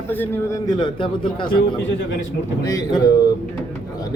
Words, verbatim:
आता जे निवेदन दिलं त्याबद्दल काय सांगाल? गणेश मूर्ती